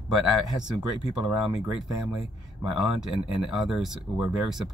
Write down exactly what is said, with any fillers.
But I had some great people around me, great family. My aunt and, and others were very supportive.